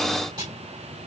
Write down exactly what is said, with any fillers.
(no speech)